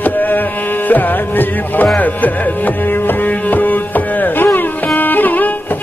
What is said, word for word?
Seni bedeni